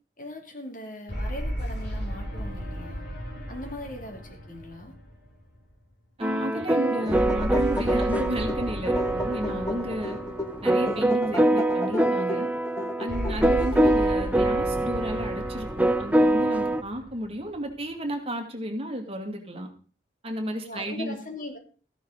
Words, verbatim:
ஏதாச்சும் இந்த வரைவு படங்கள்லாம் மாட்டுவாங்க இல்லையா? அந்த மாதிரி ஏதாவது வச்சிருக்கீங்களா? அ அதெல்லாம் என்னோட மாமாவுடைய அந்த பால்கனில இருக்கும். ஏன்னா அவங்க நெறைய பெயிண்டிங்ஸ் ஏற்கனவே பண்ணியிருக்காங்க. அந் அது வந்து நாங்க கிளாஸ் டோரால அடைச்சிருக்கோம். அங்கருந்து நாங்க பார்க்க முடியும். நம்ம தேவைன்னா காற்று வேணுனா அத தொறந்துக்கலாம். அந்த மாரி ஓ! அந்த ஸ்லைடிங் ரசனை